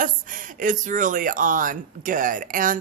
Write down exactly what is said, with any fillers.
It's really on good. And